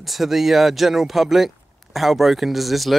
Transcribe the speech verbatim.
to the uh, general public, how broken does this look?